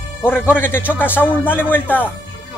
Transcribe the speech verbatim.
Corre, corre, que te choca, Saúl, dale vuelta.